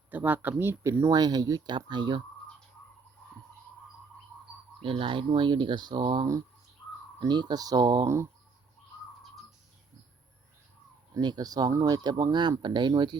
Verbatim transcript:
แต่ว่าก็มีเป็นหน่วยให้อยู่จับให้อยู่หลายๆหน่วยอยู่นี่ก็สองอันนี้ก็สองอันนี้ก็สองหน่วยแต่บ่งามปานใดหน่วยที่